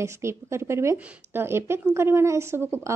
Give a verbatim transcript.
Skip कर परिबे। तो एबे कोन करबा ना ए सब को